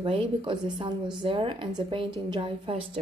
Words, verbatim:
away because the sun was there and the painting dried faster.